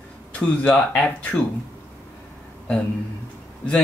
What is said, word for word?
to the F two. Um, then